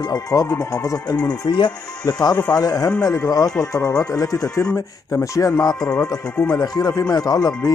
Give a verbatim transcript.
الأوقاف بمحافظة المنوفية للتعرف على أهم الإجراءات والقرارات التي تتم تماشيا مع قرارات الحكومة الأخيرة فيما يتعلق ب